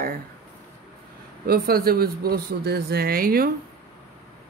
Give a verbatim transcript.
Vou fazer o esboço, o desenho.